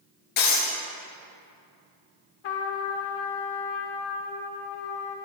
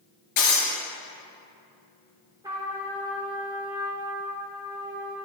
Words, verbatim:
(no speech)